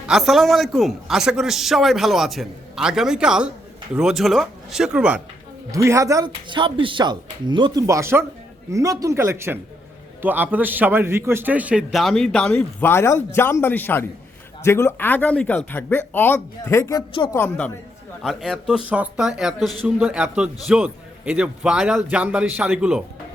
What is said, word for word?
আসসালামু আলাইকুম, আশা করি সবাই ভালো আছেন। আগামীকাল রোজ হলো শুক্রবার, দুই হাজার ছাব্বিশ সাল, নতুন বছর, নতুন কালেকশন। তো আপনাদের সবাই রিকোয়েস্টে সেই দামি দামি ভাইরাল জামদানি শাড়ি যেগুলো আগামীকাল থাকবে অর্ধেকের চেয়ে কম দামে, আর এত সস্তা, এত সুন্দর, এত জোর। এই যে ভাইরাল জামদানি শাড়িগুলো